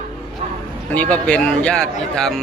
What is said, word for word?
อันนี้ก็เป็นญาติธรรม